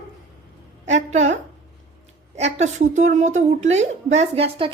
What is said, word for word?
একটা একটা সুতোর মতো উঠলেই ব্যাস গ্যাসটা